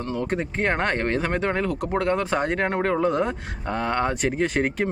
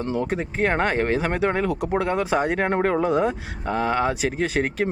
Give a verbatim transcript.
നോക്കി നിൽക്കുകയാണ്. ഏത് സമയത്ത് വേണമെങ്കിലും ഹുക്കപ്പ് കൊടുക്കാവുന്ന ഒരു സാഹചര്യമാണ് ഇവിടെ ഉള്ളത്. ശരിക്കും ശരിക്കും